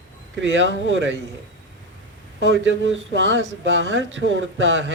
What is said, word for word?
क्रिया हो रही है। और जब वो श्वास बाहर छोड़ता है